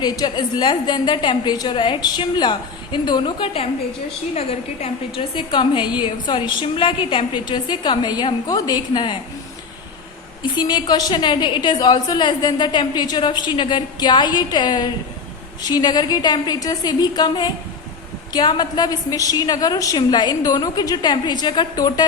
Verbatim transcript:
Temperature is less than the temperature at Shimla. इन दोनों का temperature Srinagar के टेम्परेचर से कम है, ये सॉरी शिमला की टेम्परेचर से कम है, ये हमको देखना है। इसी में एक क्वेश्चन ऐड है, it is also less than the temperature of Srinagar. क्या ये श्रीनगर के टेम्परेचर से भी कम है? क्या मतलब इसमें श्रीनगर और शिमला इन दोनों के जो टेम्परेचर का टोटल